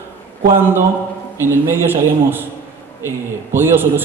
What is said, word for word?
cuando en el medio ya habíamos eh, podido solucionar